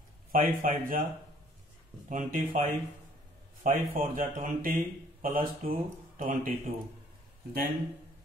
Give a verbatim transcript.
five five जा twenty five, five four जा twenty, plus two twenty two, then